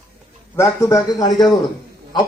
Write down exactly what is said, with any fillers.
Back to back കാണിക്കാതെ പറഞ്ഞു.